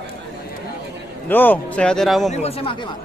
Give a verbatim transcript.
No, sehat ya Ramon.